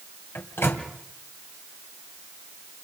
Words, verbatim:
(no speech)